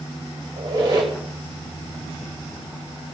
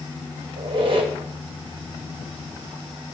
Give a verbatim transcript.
(no speech)